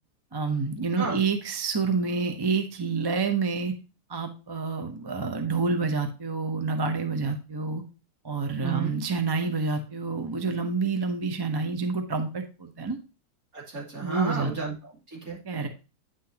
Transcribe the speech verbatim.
Um, you know हाँ, एक सुर में, एक लय में आप अ अ, ढोल बजाते हो, नगाड़े बजाते हो और हुँ, हुँ। अम, शहनाई बजाते हो, वो जो लंबी-लंबी शहनाई जिनको ट्रम्पेट बोलते हैं ना, अच्छा, अच्छा। हाँ, वो हाँ, वो बजाते हो। जानता हूँ, ठीक है। करेक्ट।